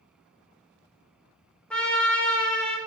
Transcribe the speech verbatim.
(no speech)